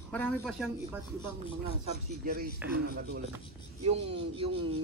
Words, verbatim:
Marami pa siyang iba't ibang mga subsidiaries na katulad. Yung yung